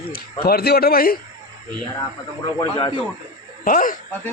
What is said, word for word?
ફરતી ઓટો ભાઈ યાર આપણે તો મોટો પડી જાય. હા